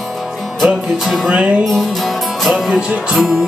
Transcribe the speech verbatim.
buckets of rain, buckets of tears.